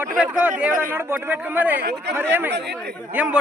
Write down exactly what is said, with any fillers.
బొట్టు పెట్టుకో, దేవుడు అన్నాడు బొట్టు పెట్టుకో. మరి మరి ఏమి ఏం